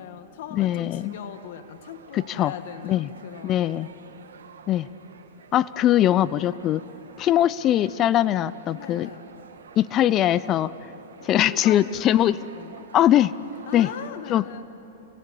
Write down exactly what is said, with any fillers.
맞아요. 처음엔 좀 네. 지겨워도 약간 참고 봐야 그쵸. 되는 네. 그런. 네. 네. 아, 그 영화 뭐죠? 그, 티모시 샬라메 나왔던 그, 이탈리아에서, 제가 지금 타이타닉 제목이, 같은 거? 아, 네. 네. 아, 저, 네네.